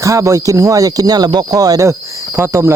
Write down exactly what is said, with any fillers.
ข้าบ่กินหัวอย่ากินนั่นละบอกพ่อไอ้เด้อพ่อต้ม